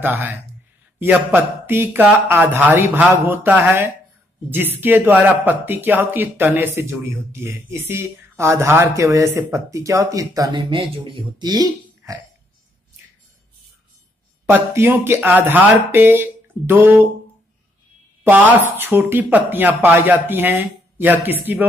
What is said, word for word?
है। यह पत्ती का आधारी भाग होता है जिसके द्वारा पत्ती क्या होती है, तने से जुड़ी होती है। इसी आधार के वजह से पत्ती क्या होती है, तने में जुड़ी होती है। पत्तियों के आधार पे दो पास छोटी पत्तियां पाई जाती हैं। यह किसकी